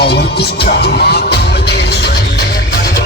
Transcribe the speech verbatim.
All of this time.